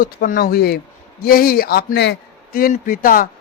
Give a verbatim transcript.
उत्पन्न हुए। यही अपने तीन पिता